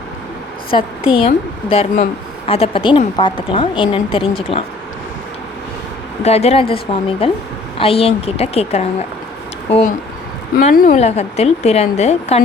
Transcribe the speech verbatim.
சத்தியம், தர்மம் அதை பற்றி நம்ம பார்த்துக்கலாம், என்னென்னு தெரிஞ்சுக்கலாம். கஜராஜ சுவாமிகள் ஐயங்கிட்ட கேட்குறாங்க. ஓம், மண் உலகத்தில் பிறந்து கண்